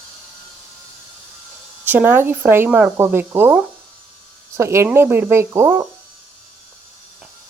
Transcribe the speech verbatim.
ಚೆನ್ನಾಗಿ ಫ್ರೈ ಮಾಡ್ಕೋಬೇಕು. ಸೊ ಎಣ್ಣೆ ಬಿಡಬೇಕು.